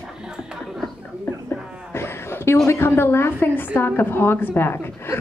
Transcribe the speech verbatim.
You will become the laughing stock of Hogsback.